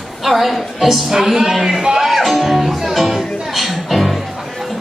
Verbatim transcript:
Alright, this is for you, man.